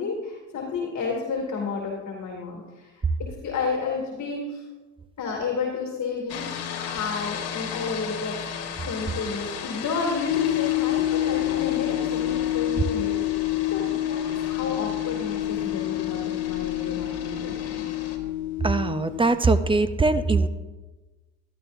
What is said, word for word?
something else will come out of from my mouth. Excuse, I, I'll be uh, able to say, you know, hi, and I will like saying to you, though I usually say hi, but I think I may actually say this to you. So that's how awkward message will become in one way or another. Oh, that's okay. Then